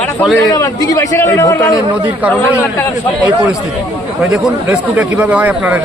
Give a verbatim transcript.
ফলে এই ভুটানের নদীর কারণে এই পরিস্থিতি। দেখুন রেস্কিউটা কিভাবে হয় আপনারা